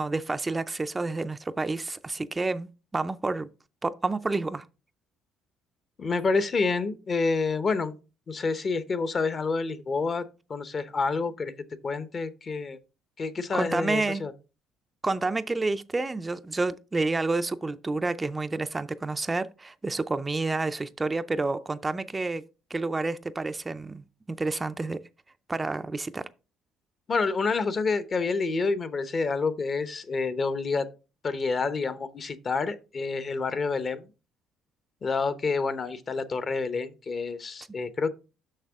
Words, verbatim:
de fácil acceso desde nuestro país. Así que vamos por, por- vamos por Lisboa. Me parece bien. Eh, bueno, no sé si es que vos sabes algo de Lisboa, conoces algo, querés que te cuente, ¿qué, qué, qué sabes de esa Contame, ciudad? contame qué leíste. Yo, yo leí algo de su cultura que es muy interesante conocer, de su comida, de su historia, pero contame qué, qué lugares te parecen interesantes de, para visitar. Bueno, una de las cosas que, que había leído y me parece algo que es eh, de obligatoriedad, digamos, visitar es el barrio de Belém, dado que, bueno, ahí está la Torre de Belén, que es, eh, creo,